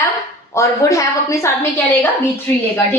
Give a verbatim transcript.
और would have अपने साथ में क्या लेगा, वी थ्री लेगा।